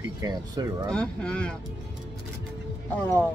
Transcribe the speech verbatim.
pecans too, right? Mm-hmm. Oh.